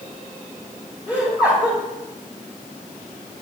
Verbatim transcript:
(no speech)